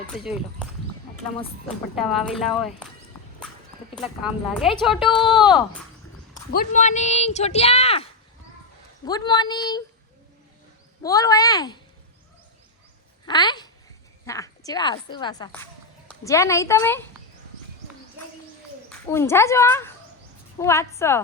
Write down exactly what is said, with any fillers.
તો જોઈ લો આટલા મસ્ત પટ્ટા વાવેલા હોય તો કેટલા કામ લાગે. Chhotu good morning. છોટિયા good morning બોલ હોય હા હા જેવા આવશે પાછા જ્યાં નહીં તમે ઊંઝા જો હું વાત છો.